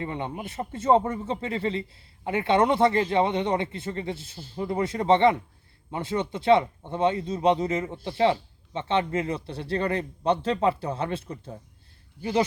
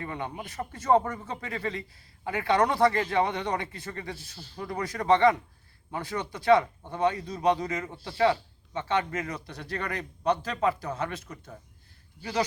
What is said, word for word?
বানাম মানে সব কিছু অপরিপক্ক পেরে ফেলি। আর এর কারণও থাকে যে আমাদের হয়তো অনেক কৃষকের ছোটো পরিসরে বাগান, মানুষের অত্যাচার অথবা ইঁদুর বাদুরের অত্যাচার বা কাঠবিড়ালির অত্যাচার, যে কারণে বাধ্য হয়ে পারতে হয়, হারভেস্ট করতে হয়।